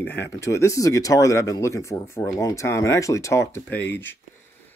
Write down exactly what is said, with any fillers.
to happen to it. This is a guitar that I've been looking for for a long time, and I actually talked to Paige